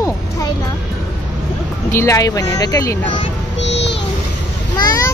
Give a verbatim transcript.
छैन दिलाई भनेर के लिन